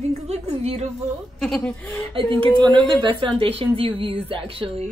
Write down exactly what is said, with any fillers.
I think it looks beautiful. I think it's one of the best foundations you've used, actually.